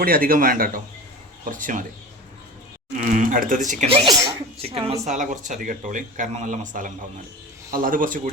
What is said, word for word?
പൊടി അധികം വേണ്ട കേട്ടോ, കുറച്ച് മതി. അടുത്തത് ചിക്കൻ മസാല. ചിക്കൻ മസാല കുറച്ച് അധികം ഇട്ടോളി, കാരണം നല്ല മസാല ഉണ്ടാവുന്നാൽ. അല്ല അത് കുറച്ച് കൂടി